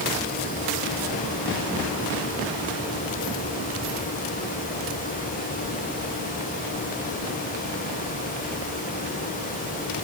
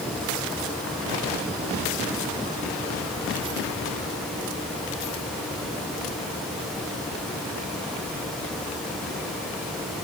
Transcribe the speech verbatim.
(no speech)